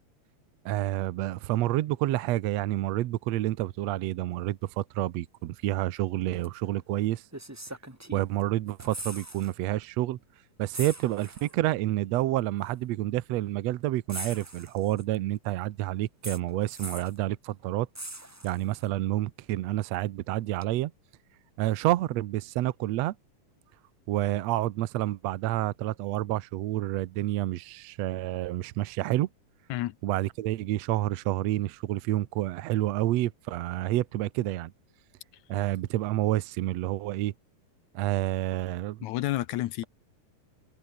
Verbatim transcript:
آه ب- فمريت بكل حاجة، يعني مريت بكل اللي انت بتقول عليه ده. مريت بفترة بيكون فيها شغل وشغل كويس، This is sucking teeth. ومريت بفترة بيكون ما فيهاش شغل. بس هي بتبقى الفكرة ان دوا لما حد بيكون داخل المجال ده بيكون عارف الحوار ده، ان انت هيعدي عليك مواسم وهيعدي عليك فترات. يعني مثلا ممكن انا ساعات بتعدي عليا آه شهر بالسنة كلها، واقعد مثلا بعدها ثلاث او اربع شهور الدنيا مش آه مش ماشية حلو. مم. وبعد كده يجي شهر شهرين الشغل فيهم كو- حلو قوي. فهي بتبقى كده يعني. آه بتبقى مواسم اللي هو ايه. آه ما هو ده اللي انا بتكلم فيه.